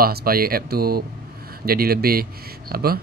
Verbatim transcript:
supaya app tu jadi lebih apa